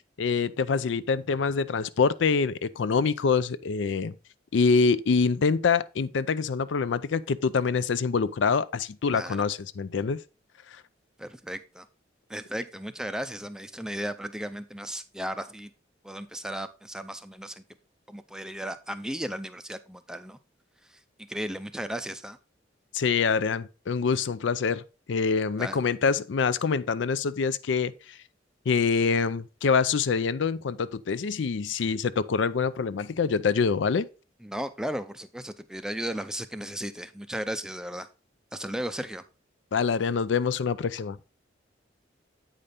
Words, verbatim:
eh, te facilita en temas de transporte, económicos, eh, y, y intenta, intenta que sea una problemática que tú también estés involucrado, así tú la Claro, conoces, ¿me entiendes? perfecto. Perfecto, muchas gracias. Me diste una idea prácticamente más. Y ahora sí puedo empezar a pensar más o menos en qué, cómo poder ayudar a, a mí y a la universidad como tal, ¿no? Increíble, muchas gracias, ¿ah? Sí, Adrián, un gusto, un placer. Eh, me Dale. comentas, me vas comentando en estos días qué, qué, qué va sucediendo en cuanto a tu tesis y si se te ocurre alguna problemática, yo te ayudo, ¿vale? No, claro, por supuesto, te pediré ayuda las veces que necesites. Muchas gracias, de verdad. Hasta luego, Sergio. Vale, Adrián, nos vemos una próxima.